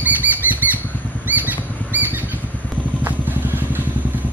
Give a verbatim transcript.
(no speech)